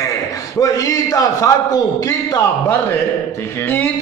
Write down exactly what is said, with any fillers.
वो ईता साकू कीता भर